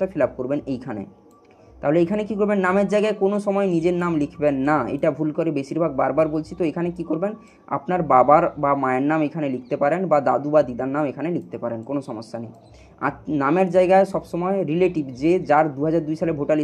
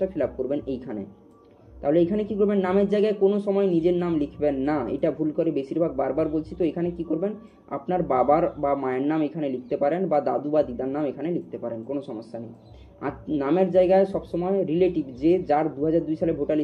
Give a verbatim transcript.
Fill up করবেন এইখানে। তাহলে এখানে কি করবেন, নামের জায়গায় কোনো সময় নিজের নাম লিখবেন না, এটা ভুল করে বেশিরভাগ বারবার বলছি। তো এখানে কি করবেন, আপনার বাবার বা মায়ের নাম এখানে লিখতে পারেন, বা দাদু বা দিদার নাম এখানে লিখতে পারেন, কোনো সমস্যা নেই। আর নামের জায়গায় সবসময় রিলেটিভ, যে যার দু হাজার দুই সালে ভোটার